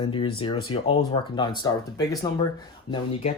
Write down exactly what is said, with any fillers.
and do your zero. So you're always working down. Start with the biggest number, and then when you get